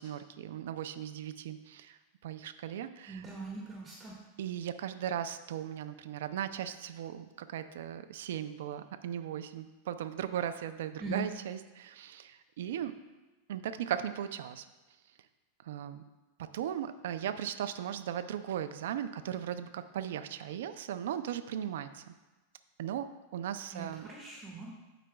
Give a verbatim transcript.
восьмерки, на восемь из девяти по их шкале. Да, непросто. И я каждый раз, то у меня, например, одна часть всего какая-то семь была, а не восемь. Потом в другой раз я сдаю другая Мгм. часть. И так никак не получалось. А, Потом э, я прочитала, что можно сдавать другой экзамен, который вроде бы как полегче ай эл ти эс, но он тоже принимается. Но у нас И это э, хорошо.